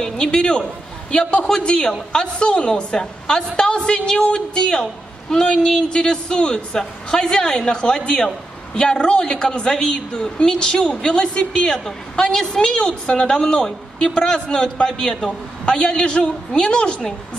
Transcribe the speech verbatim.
не берет. Я похудел, осунулся, остался неудел. Мной не интересуются, хозяин охладел. Я роликам завидую, мячу, велосипеду. Они смеются надо мной и празднуют победу. А я лежу ненужный,